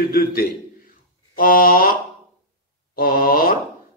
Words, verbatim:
de T. Or, or